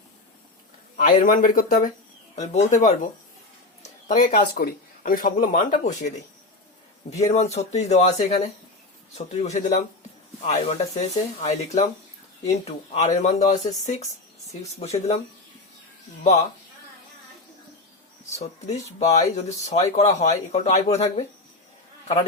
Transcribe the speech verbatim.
আয়ের মান বের করতে হবে, আমি বলতে পারবো। তার আগে কাজ করি, আমি সবগুলো মানটা বসিয়ে দিই। ভি এর মান ছত্রিশ দেওয়া আছে, এখানে ছত্রিশ বসিয়ে দিলাম। আয়ের মানটা শেষে আয় লিখলাম, ইন্টু আর এর মান দেওয়া আছে সিক্স, সিক্স বসিয়ে দিলাম, বা ছত্রিশ বাই যদি ছয় করা হয় ইকুয়াল টু আই পড়ে থাকবে।